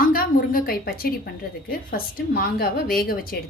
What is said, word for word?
மாங்காய் முருங்கைக்காய் பச்சடி பண்ணுறதுக்கு ஃபஸ்ட்டு மாங்காவை வேக வச்சு எடுத்து